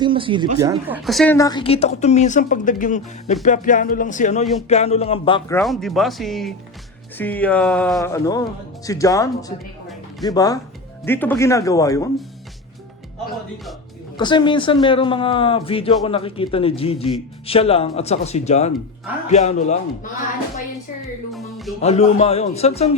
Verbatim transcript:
Hindi masilip yan. Kasi nakikita ko to minsan pag yung nagpa-piano lang si ano, yung piano lang ang background, di ba? Si si uh, ano, si John, si, di ba? Dito ba ginagawa 'yon? Oo, dito. Kasi minsan merong mga video ako nakikita ni Gigi, siya lang at saka si John. Ah, piano lang. Mga ano pa yun, sir, lumang lumang. Ah, luma 'yon. San, san